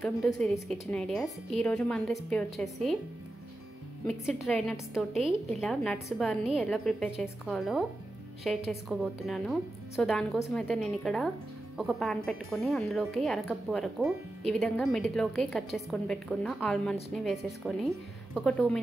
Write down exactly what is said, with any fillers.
Welcome to series kitchen ideas. ఈరోజు మన recipe వచ్చేసి మిక్స్డ్ డ్రై నట్స్ తోటి ఇలా నట్స్ బార్ని ఎలా ప్రిపేర్ చేసుకోవాలో షేర్ చేసుకోబోతున్నాను। సో దానికోసం అయితే నేను ఇక్కడ ఒక పాన్ పెట్టుకొని అందులోకి అరకప్పు వరకు ఈ విధంగా మిడిల్లోకి కట్ చేసుకొని పెట్టుకున్న ఆల్మండ్స్ని వేసేసుకొని ఒక టూ